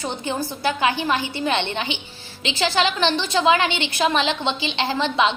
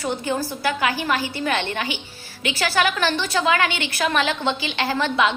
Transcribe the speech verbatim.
शोध घेऊन सुद्धा काही माहिती मिळाली नाही. रिक्षा चालक नंदू चव्हाण आणि रिक्षा मालक वकील अहमद बाग